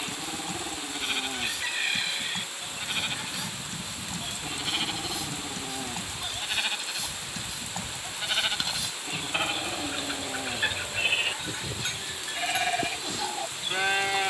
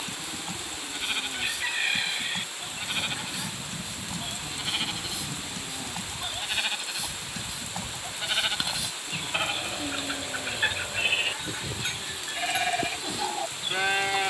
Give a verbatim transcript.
(no speech)